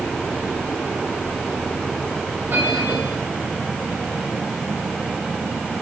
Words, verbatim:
(no speech)